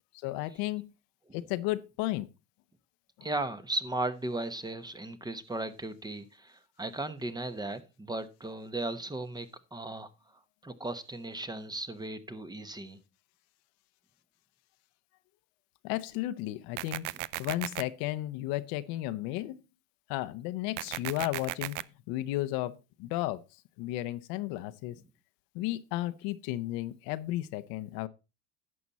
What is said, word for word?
So I think it's a good point. Yeah, smart devices increase productivity. I can't deny that, but uh, they also make uh, procrastinations way too easy. Absolutely. I think one second you are checking your mail, uh, the next you are watching videos of dogs wearing sunglasses. We are keep changing every second. Our